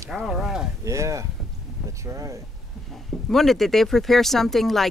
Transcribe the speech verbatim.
All right. Yeah, that's right. Wonder, did they prepare something like